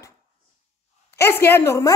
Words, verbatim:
Est-ce qu'il est normal?